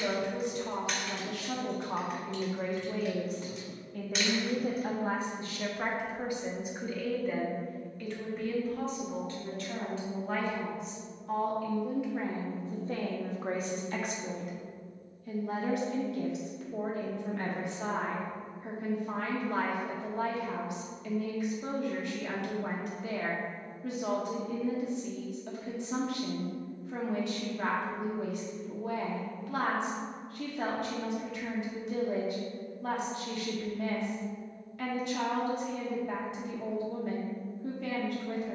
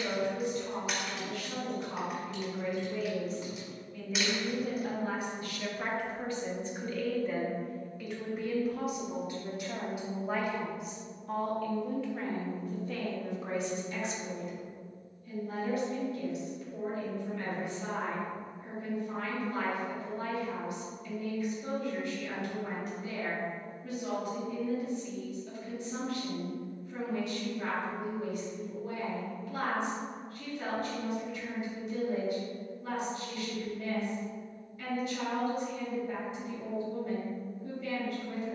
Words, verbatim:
surface tossed like a shuttlecock in the great waves, and they knew that unless the shipwrecked persons could aid them, it would be impossible to return to the lighthouse. All England rang with the fame of Grace's exploit, and letters and gifts poured in from every side. Her confined life at the lighthouse, and the exposure she underwent there, resulted in the disease of consumption, from which she rapidly wasted away. At last she felt she must return to the village, lest she should be missed, and the child was handed back to the old woman, who vanished with her.